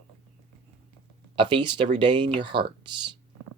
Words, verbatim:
A feast every day in your hearts.